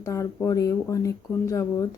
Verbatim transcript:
তারপরেও অনেকক্ষণ যাবৎ